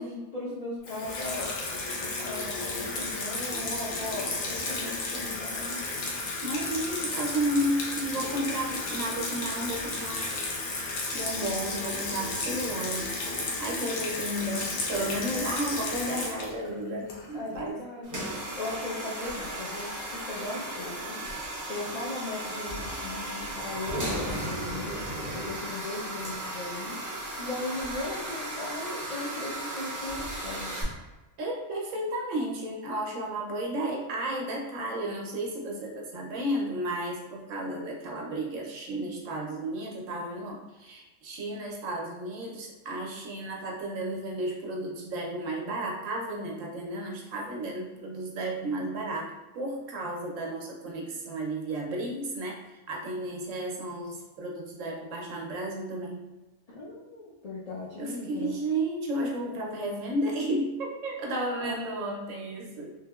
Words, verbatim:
para os meus pais, eh, mãe ou avó, você conhece alguém também? Mas sim, hoje eu não vou comprar nada com nada, vou comprar relógio, vou comprar celular. Aí tem gente ainda, pelo menos, ah, qualquer relógio ajuda. É verdade. Eu acho que eu vou fazer isso, fazer isso, eu gosto disso. Colocar uma meta de valor, e aí, primeiro, eu perfeitamente, eu acho uma boa ideia. Ah, e detalhe, eu não sei se você está sabendo, mas por causa daquela briga China e Estados Unidos, eu tava vendo China e Estados Unidos, a China está tendendo a vender os produtos dela mais barato, tá vendendo, tá tendendo, está vendendo os produtos dela mais barato. Por causa da nossa conexão ali via BRICS, né? A tendência é são os produtos dela baixar no Brasil também. Verdade. Eu fiquei, gente, eu acho que eu vou comprar pra revender. Eu tava vendo ontem isso.